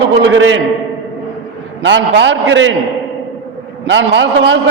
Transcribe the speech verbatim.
கொள்கிறேன், நான் பார்க்கிறேன், நான் மாசம் மாசம்